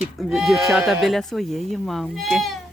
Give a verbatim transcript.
Дівчата біля своєї мамки.